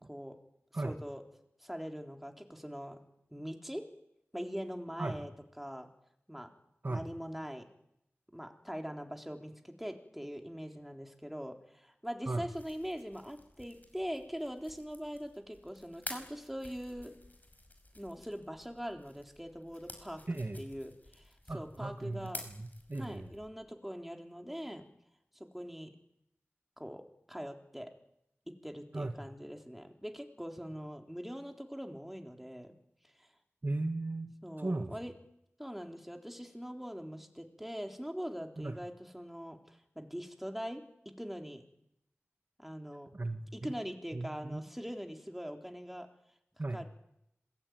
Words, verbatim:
こう想はい。像されるのが結構その道、まあ、家のはい。前とか、まあ、何はい。もない、まあ、平らな場所を見つけてっていうイメージなんですけど、まあ、実際そはい。のイメージもあっていてけど私の場合だと結構そのちゃんとそういうのをする場所があるのでスケートボードパークってええ。いうそあ、うパーパークなんですクが、ね。えはい、いえ。ろんなところにあるのでそこにこう通って行ってるっていうはい。感じですね。で結構その無料のところも多いのでええ、そうなんですか。そう割そうなんですよ。私スノーボードもしててスノーボードだとはい。意外とその、まあ、リフト代行くのにあのありますね。行くのにっていうかあのええ、するのにすごいお金がかはい。かる